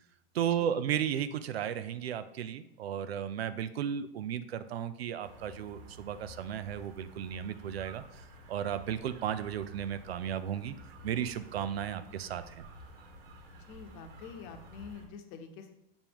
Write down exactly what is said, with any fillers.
तो मेरी यही कुछ राय रहेंगी आपके लिए और अ, मैं बिल्कुल उम्मीद करता हूँ कि आपका जो सुबह का समय है वो बिल्कुल नियमित हो जाएगा और आप बिल्कुल पाँच बजे उठने में कामयाब होंगी। मेरी शुभकामनाएँ आपके साथ हैं। जी, वाक़ई आपने जिस तरीके से